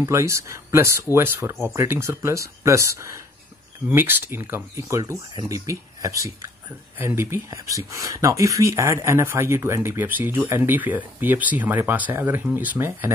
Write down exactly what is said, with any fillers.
employees plus O S for operating surplus plus mixed income equal to N D P F C. N D P F C. Now if we add N F I A to N D P F C, जो N D P F C हमारे पास है, अगर हम इसमें